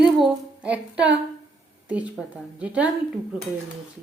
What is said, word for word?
দেবো একটা তেজপাতা, যেটা আমি টুকরো করে নিয়েছি।